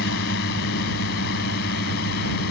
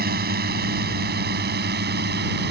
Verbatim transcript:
(no speech)